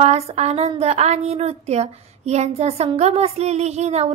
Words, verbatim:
वास, आनंद आणि नृत्य यांचा संगम असलेली ही नवरात्र